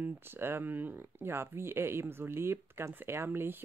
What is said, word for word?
und ähm, ja, wie er eben so lebt, ganz ärmlich